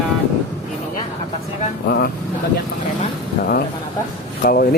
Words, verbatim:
ininya atasnya kan uh -uh. bagian pengereman, uh -uh. pengereman atas. Kalau ini